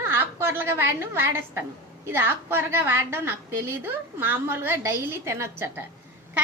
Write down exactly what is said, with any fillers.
ఆకుకూరలుగా వాడిన వాడేస్తాను. ఇది ఆకుకూరగా వాడడం నాకు తెలీదు. మామూలుగా డైలీ తినొచ్చట.